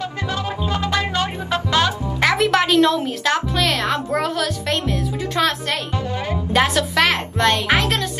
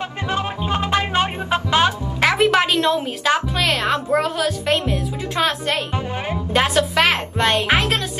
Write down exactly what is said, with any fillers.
Nobody knows you the fuck? Everybody know me. Stop playing. I'm World Hoods famous. What you trying to say? Okay. That's a fact. Like, I ain't gonna say